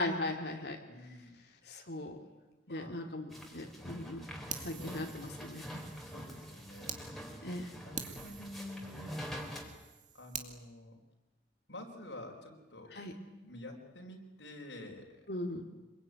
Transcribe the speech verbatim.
はいはいはいはい。そう。ね、なんかもうね、最近流行ってますよね。えあの、まずはちょっとはい。やってみて、うん。